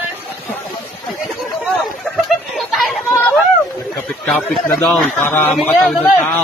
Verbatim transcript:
Kapit-kapit na daw para makatawid ng tao.